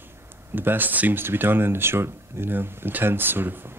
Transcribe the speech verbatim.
The best seems to be done in a short, you know, intense sort of